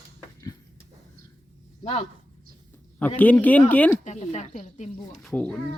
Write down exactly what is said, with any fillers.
เอากินกินกินตักตักเถอะเต็มบัวผูน